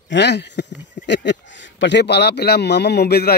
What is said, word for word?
हैं पट्ठे पाला पहला मामा मुंबई